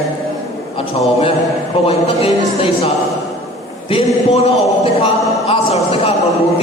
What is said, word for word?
a thầu me không ai tất nhiên stay sa tiến po nó ổn thế khác, asar thế khác còn